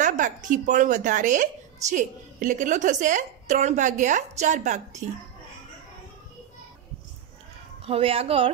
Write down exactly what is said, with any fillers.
ભાગથી પણ વધારે છે એટલે કેટલો થશે ત્રણ ભાગ્યા ચાર ભાગથી। હવે આગળ